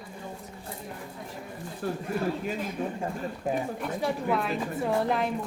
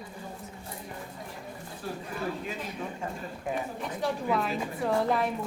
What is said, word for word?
So, so here you don't have the pack, it's right? Not wine, it's uh, lime.